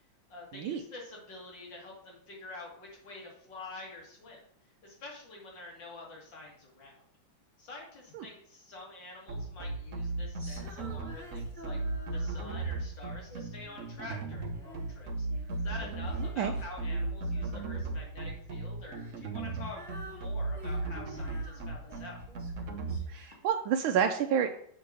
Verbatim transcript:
Uh, they use Neat. this ability to help them figure out which way to fly or swim, especially when there are no other signs around. Scientists Hmm. think some animals might use this sense along with things like the sun or stars to stay on track during long trips. Is that enough about Okay. how animals use the Earth's magnetic field, or do you want to talk more about how scientists found this out? Well, this is actually very